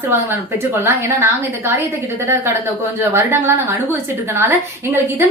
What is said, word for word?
ஆசீர்வாதங்கள் பெற்றுக்கொள்ளலாம். ஏன்னா நாங்க இந்த காரியத்தை கிட்டத்தட்ட கடந்த கொஞ்சம் வருடங்களா நாங்க அனுபவிச்சுட்டு இருக்கனால எங்களுக்கு இதன்